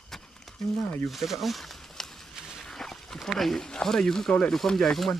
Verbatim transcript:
ยังได้อยู่แต่ก็เอ้าเขาได้เขาได้อยู่คือเก่าแหละดูความใหญ่ของมัน